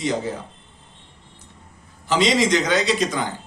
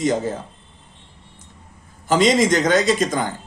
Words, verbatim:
किया गया। हम ये नहीं देख रहे कि कितना है।